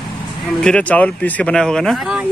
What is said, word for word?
फिर ये चावल पीस के बनाया होगा ना?